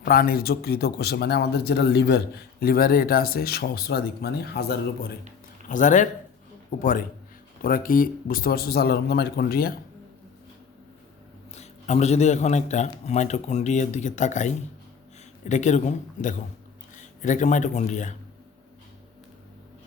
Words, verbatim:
প্রাণীর যকৃত কোষে, মানে আমাদের যেটা লিভার, লিভারে এটা আছে সহস্রাধিক, মানে হাজারের উপরে, হাজারের উপরে। তোরা কি বুঝতে পারছো আল্লাহর রহমতে মাইটোকন্ড্রিয়া? আমরা যদি এখন একটা মাইটোকন্ড্রিয়ার দিকে তাকাই, এটা কীরকম দেখো, এটা একটা মাইটোকন্ড্রিয়া,